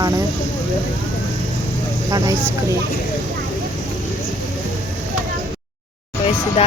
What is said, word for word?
ആണ് ഐസ്ക്രീം. ഇതാ